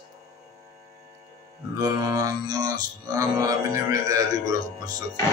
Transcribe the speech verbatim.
Lo, no, no, no, a mí no me da de cura con